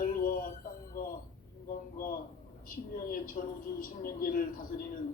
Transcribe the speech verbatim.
하늘과 땅과 인간과 신명의 전우주 생명계를 다스리는